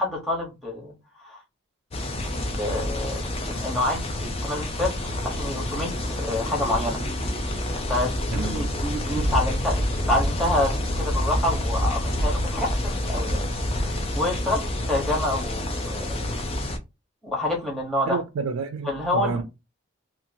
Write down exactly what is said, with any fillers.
حد طالب انه عايز يعمل ريسيرش عشان يوتوميت حاجه معينه، فدي دي اتعلمتها اتعلمتها كده بالراحه وعملتها حاجات اساسيه قوي يعني، واشتغلت في ترجمه و... وحاجات من النوع ده. اللي هو